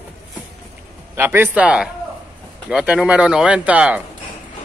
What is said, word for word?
La pista, lote número noventa.